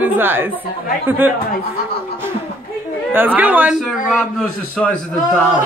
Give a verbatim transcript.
His eyes. That was a good one. Rob knows the size of the doll.